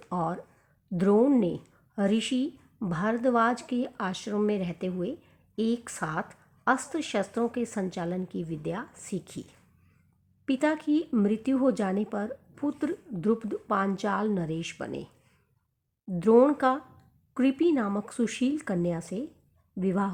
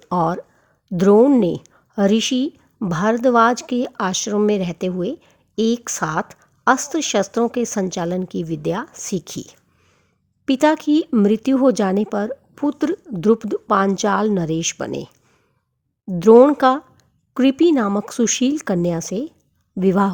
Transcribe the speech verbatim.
और द्रोण ने ऋषि भारद्वाज के आश्रम में रहते हुए एक साथ अस्त्र शस्त्रों के संचालन की विद्या सीखी। पिता की मृत्यु हो जाने पर पुत्र द्रुपद पांचाल नरेश बने। द्रोण का कृपि नामक सुशील कन्या से विवाह